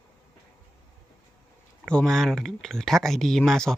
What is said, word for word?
โทรมาหรือทัก ไอ ดี มาสอบ